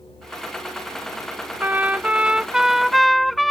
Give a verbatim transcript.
(no speech)